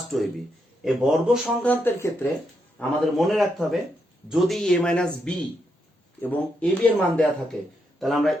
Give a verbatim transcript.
Two A B. এই বর্গ সংক্রান্তের ক্ষেত্রে আমাদের মনে রাখতে হবে যদি এ মাইনাস বি এবং এ বি এর মান দেওয়া থাকে তাহলে আমরা